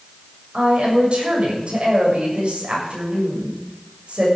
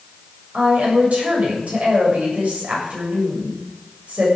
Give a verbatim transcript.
"I am returning to Araby this afternoon," said M.